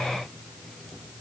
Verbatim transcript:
(no speech)